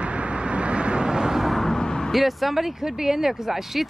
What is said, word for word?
You know, somebody could be in there because she